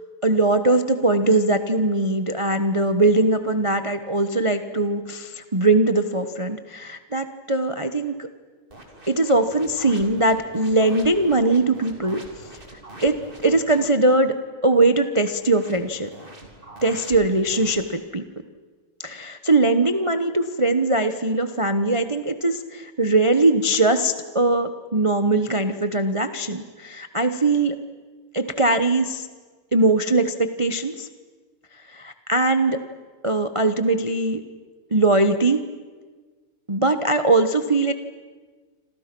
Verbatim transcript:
a lot of the pointers that you made, and uh, building upon that, I'd also like to bring to the forefront that uh, I think it is often seen that lending money to people, it, it is considered a way to test your friendship, test your relationship with people. So lending money to friends, I feel, or family, I think it is rarely just a normal kind of a transaction. I feel it carries emotional expectations and uh, ultimately loyalty. But I also feel it